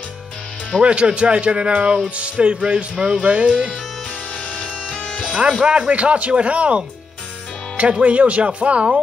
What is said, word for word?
I wish you'd taken an old Steve Reeves movie. I'm glad we caught you at home. Could we use your phone?